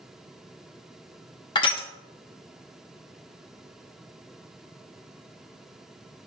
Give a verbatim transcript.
(no speech)